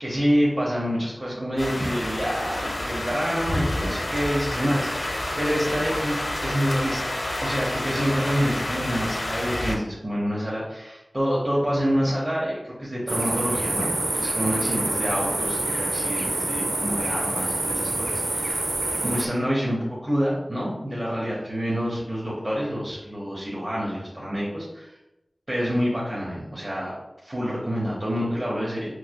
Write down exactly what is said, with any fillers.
que sí pasan muchas cosas como de que ya, el drama y no sé qué, dices más. Pero esta de aquí es muy realista. O sea, yo siempre también en una sala de urgencias, como en una sala, todo, todo pasa en una sala, eh, creo que es de traumatología, ¿no? Es como accidentes de autos, de accidentes de, como de armas, de esas cosas. Muestra una visión un poco cruda, ¿no? De la realidad que viven los, los doctores, los, los cirujanos y los paramédicos, pero es muy bacana, ¿eh? O sea, full recomendado. Todo el mundo que la habla de serie